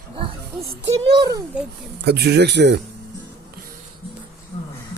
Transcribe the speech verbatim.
İstemiyorum dedim. Hadi düşeceksin.